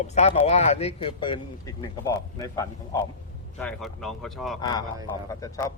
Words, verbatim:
ผมทราบมาว่านี่คือปืนอีกหนึ่งกระบอกในฝันของอ๋อมใช่เขาน้องเขาชอบอ่าอ๋อมเขาจะชอบ